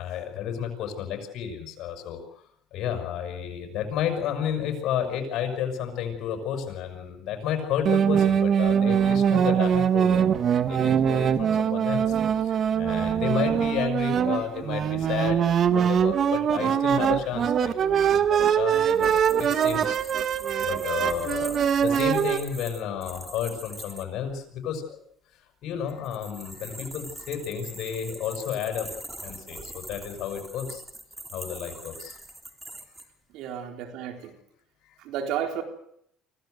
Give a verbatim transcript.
I, that is my personal experience. Uh, so yeah, I that might, I mean, if uh, it, I tell something to a person and that might hurt the person, but uh, they wish to that I have told them, they didn't hear it from someone else, and they might be angry, uh, they might be sad, whatever. But I still have a chance, right? I still have a chance to fix things. But uh, the same thing when uh, heard from someone else, because you know, um, when people say things, they also add up and say. So that is how it works, how the life works. Yeah, definitely. The joy from